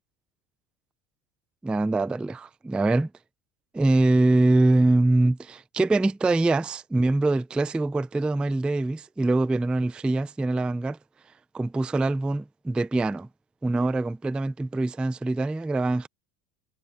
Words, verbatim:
Ya andaba tan lejos. A ver. em, ¿qué pianista de jazz, miembro del clásico cuarteto de Miles Davis y luego pionero en el free jazz y en el avant-garde, compuso el álbum de piano, una obra completamente improvisada en solitaria grabada en